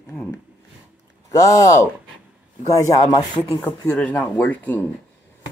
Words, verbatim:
Go! You guys, yeah, my freaking computer's not working.